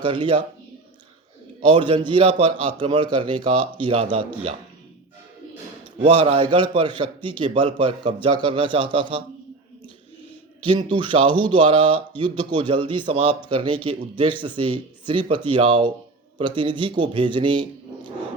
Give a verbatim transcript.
कर लिया और जंजीरा पर आक्रमण करने का इरादा किया। वह रायगढ़ पर शक्ति के बल पर कब्जा करना चाहता था, किंतु शाहू द्वारा युद्ध को जल्दी समाप्त करने के उद्देश्य से श्रीपति राव प्रतिनिधि को भेजने